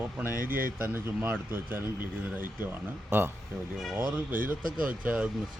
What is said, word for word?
Open ഏരിയയിൽ തന്നെ ചുമ്മാ എടുത്ത് വെച്ചാലും കിളിക്കുന്ന ഒരു ഐറ്റമാണ്. ഓർ വെയിലത്തൊക്കെ വെച്ചാൽ